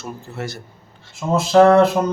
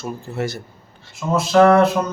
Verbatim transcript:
সম্মুখীন হয়েছেন? সমস্যা